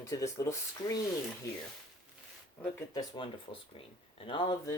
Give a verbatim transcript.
to this little screen here. Look at this wonderful screen. And all of this